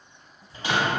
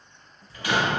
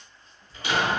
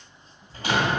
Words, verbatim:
(no speech)